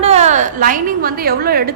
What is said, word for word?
lining வந்து எவ்வளோ எடுத்து